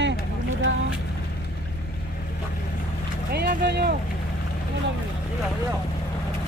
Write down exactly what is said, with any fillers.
Mudah. Ayan, ayan.